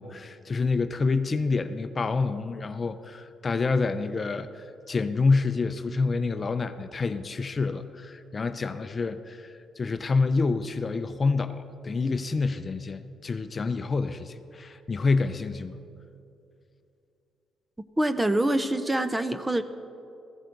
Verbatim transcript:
就是那个特别经典的那个霸王龙，然后大家在那个简中世界俗称为那个老奶奶，她已经去世了，然后讲的是，就是他们又去到一个荒岛，等于一个新的时间线，就是讲以后的事情。你会感兴趣吗？不会的，如果是这样讲以后的